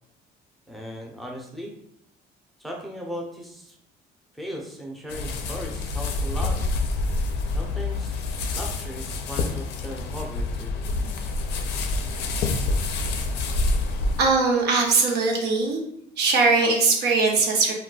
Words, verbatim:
And honestly, talking about these fails and sharing stories helps a lot. Sometimes laughter is part of the recovery too. Um, absolutely. Sharing experiences